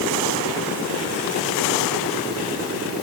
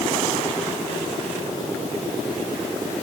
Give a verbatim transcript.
(no speech)